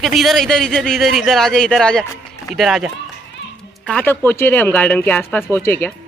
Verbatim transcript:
इधर इधर इधर इधर इधर आजा इधर आजा इधर आजा। कहाँ तक पहुँचे रे हम? गार्डन के आसपास पहुँचे क्या?